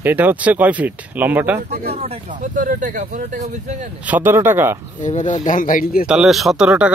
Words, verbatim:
এটা হচ্ছে কয় ফিট লম্বাটা? সতেরো টাকা। সতেরো টাকা তাহলে সতেরো টাকা